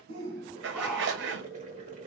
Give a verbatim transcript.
(no speech)